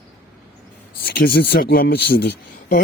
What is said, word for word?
Kesin saklanmışsındır.